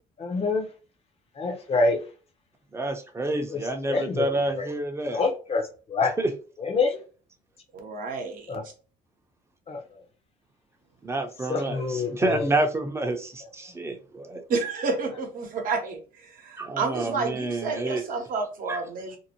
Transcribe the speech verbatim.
Uh-huh. That's right. That's crazy. I never thought I'd hear that. Don't trust black women. Right. Uh, uh, not from so, us. Not from us. Shit. What? Right. I'm oh, just like, man. You set yourself up for a mis-